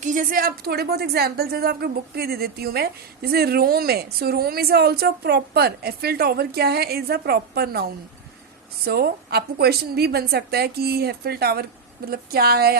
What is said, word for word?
कि जैसे अब थोड़े बहुत एग्जाम्पल्स है तो आपको बुक के दे देती हूँ मैं। जैसे रोम है, सो रोम is also proper, Eiffel tower क्या है, इज अ प्रॉपर नाउन। सो आपको क्वेश्चन भी बन सकता है कि एफिल टावर मतलब क्या है।